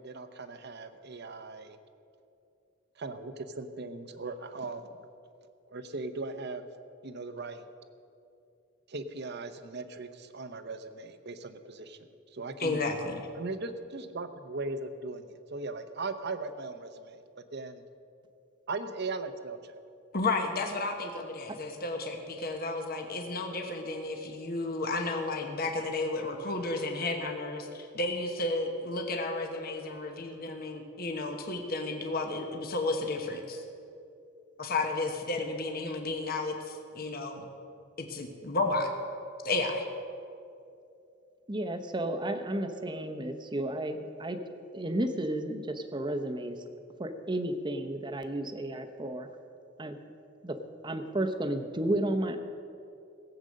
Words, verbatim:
Then I'll kind of have A I kind of look at some things, or um, or say, do I have you know the right K P Is and metrics on my resume based on the position? So I can. Exactly. I mean, just just lots of ways of doing it. So yeah, like I I write my own resume, but then I use A I like spell check. Right. That's what I think of it as, as spell check, because I was like, it's no different than if you, I know like back in the day with recruiters and headhunters, they used to look at our resumes and review them and, you know, tweak them and do all that. So what's the difference? Outside of it, instead of it being a human being, now it's, you know, it's a robot. It's A I. Yeah, so I, I'm the same as you. I, I, and this isn't just for resumes. For anything that I use A I for, I'm the I'm first going to do it on my